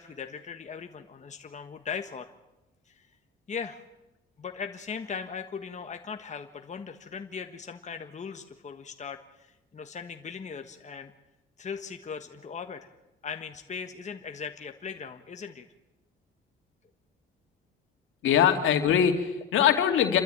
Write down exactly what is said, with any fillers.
that literally everyone on Instagram would die for. Yeah, but at the same time, I could, you know, I can't help but wonder, shouldn't there be some kind of rules before we start, you know, sending billionaires and thrill seekers into orbit? I mean, space isn't exactly a playground, isn't it? Yeah, I agree. You know, I totally get